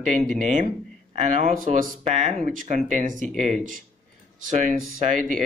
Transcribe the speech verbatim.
contain the name, and also a span which contains the age. So inside the